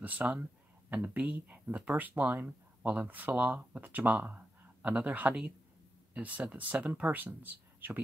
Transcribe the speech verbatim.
the sun, and the bee in the first line, while in Salah with Jama'ah. Another hadith is said that seven persons shall be